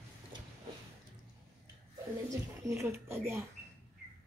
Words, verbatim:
Ini ikut aja.